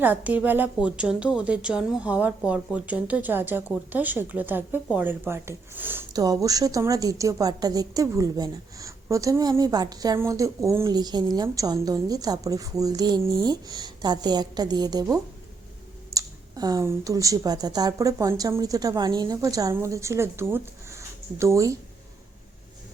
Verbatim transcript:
রাত্রিবেলা পর্যন্ত ওদের জন্ম হওয়ার পর পর্যন্ত যা যা করতে হয় সেগুলো থাকবে পরের পার্টে। তো অবশ্যই তোমরা দ্বিতীয় পার্টটা দেখতে ভুলবে না। প্রথমে আমি বাটিটার মধ্যে ওং লিখে নিলাম চন্দন দিয়ে, তারপরে ফুল দিয়ে নিয়ে তাতে একটা দিয়ে দেব তুলসী পাতা। তারপরে পঞ্চামৃতটা বানিয়ে নেব, যার মধ্যে ছিল দুধ, দই,